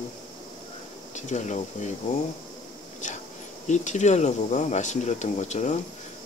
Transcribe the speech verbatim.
티비알 러브이고, 자, 이 티비알 러브가 말씀드렸던 것처럼